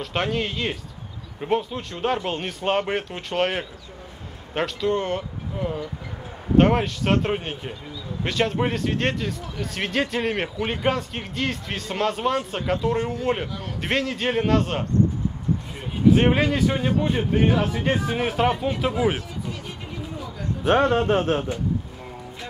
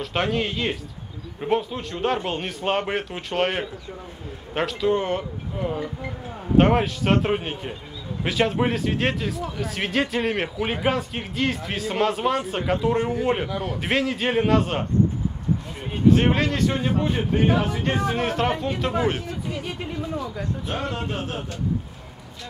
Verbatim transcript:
Потому что они и есть. В любом случае удар был не слабый этого человека. Так что, э, товарищи сотрудники, вы сейчас были свидетель, свидетелями хулиганских действий самозванца, который уволен две недели назад. Заявление сегодня будет, и освидетельственные штрафпункты будет. Да, да, да, да, да.